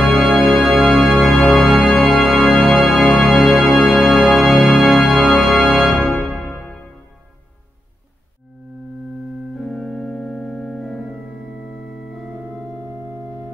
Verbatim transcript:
(no speech)